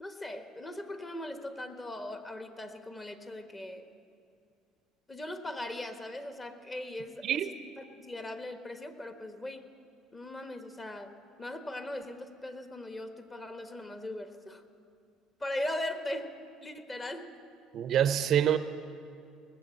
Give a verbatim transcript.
No sé, no sé por qué me molestó tanto ahorita, así como el hecho de que, pues yo los pagaría, ¿sabes? O sea, hey, es, ¿Sí? es considerable el precio, pero pues, güey, no mames, o sea, me vas a pagar novecientos pesos cuando yo estoy pagando eso nomás de Uber. Para ir a verte, literal. Ya sé, no